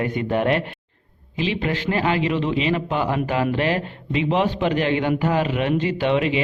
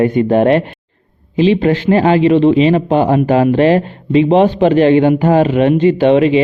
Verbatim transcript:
ಬಯಸಿದ್ದಾರೆ. ಇಲ್ಲಿ ಪ್ರಶ್ನೆ ಆಗಿರೋದು ಏನಪ್ಪ ಅಂತ ಅಂದರೆ, ಬಿಗ್ ಬಾಸ್ ಸ್ಪರ್ಧೆ ಆಗಿದಂತಹ ರಂಜಿತ್ ಅವರಿಗೆ